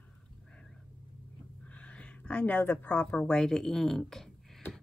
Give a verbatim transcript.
I know the proper way to ink.